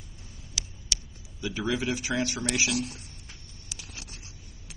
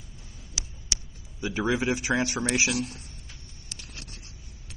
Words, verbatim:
the derivative transformation